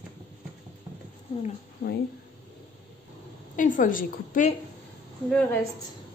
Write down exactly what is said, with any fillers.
Voilà, vous voyez. Une fois que j'ai coupé, le reste